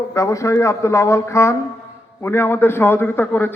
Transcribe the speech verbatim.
ব্যবসায়ী আব্দুল আওয়াল খান, উনি আমাদের সহযোগিতা করেছেন।